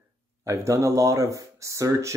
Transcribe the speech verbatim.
I've done a lot of searching